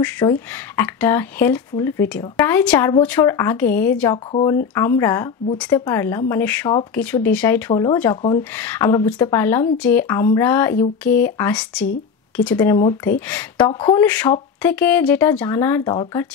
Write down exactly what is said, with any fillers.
অবশ্যই একটা helpful video. প্রায় চার বছর আগে যখন আমরা বুঝতে পারলাম, মানে সব কিছু ডিসাইড হলো, যখন আমরা বুঝতে পারলাম যে আমরা ইউকে আসছি কিছুদিনের মধ্যেই, তখন সব থেকে যেটা জানার দরকার